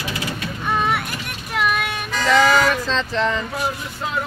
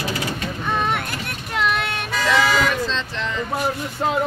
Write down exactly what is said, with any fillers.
Oh, is it done? No, it's not done.